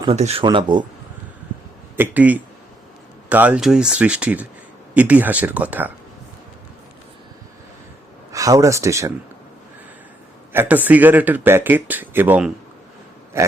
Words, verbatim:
আপনাদের শোনাবো একটি কালজয়ী সৃষ্টির ইতিহাসের কথা। হাওড়া স্টেশন, একটা সিগারেটের প্যাকেট এবং